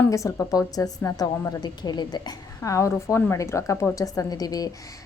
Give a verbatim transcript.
ಅವನಿಗೆ ಸ್ವಲ್ಪ ಪೌಚಸ್ನ ತೊಗೊಂಬರೋದಕ್ಕೆ ಹೇಳಿದ್ದೆ. ಅವರು ಫೋನ್ ಮಾಡಿದರು, ಅಕ್ಕ ಪೌಚಸ್ ತಂದಿದ್ದೀವಿ,